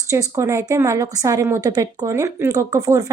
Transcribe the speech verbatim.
చేసుకొని అయితే మళ్ళీ ఒకసారి మూత పెట్టుకొని ఇంకొక ఫోర్